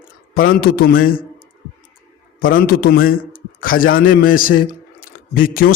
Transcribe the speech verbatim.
परंतु तुम्हें परंतु तुम्हें खजाने में से भी क्यों